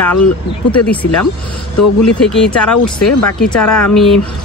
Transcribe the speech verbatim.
ডাল পুঁতে দিছিলাম, তো ওগুলি থেকেই চারা উঠছে। বাকি চারা আমি